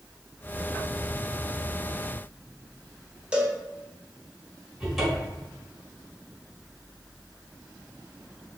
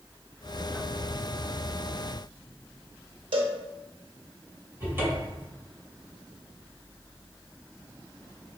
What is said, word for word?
(no speech)